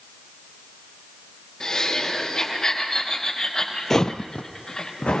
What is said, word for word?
(no speech)